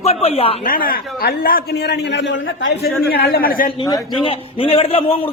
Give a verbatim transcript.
பொய்யா அல்லாஹ்க்கு நேரா நீங்க நடந்து கொள்ளுங்க. தயவு செய்து நீங்க நல்ல மனுஷன். நீங்க நீங்க இடத்துல முகம்